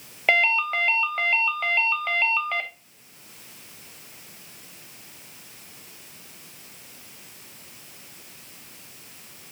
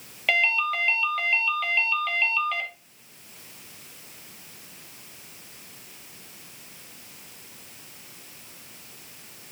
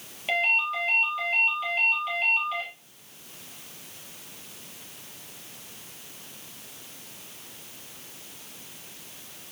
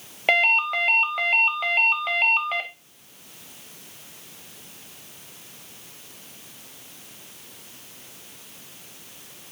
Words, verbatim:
(no speech)